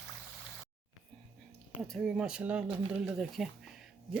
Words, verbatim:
अच्छा भी माशाल्लाह अल्हम्दुलिल्लाह देखें ये